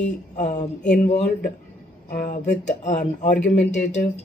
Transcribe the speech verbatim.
um, involved uh, with an argumentative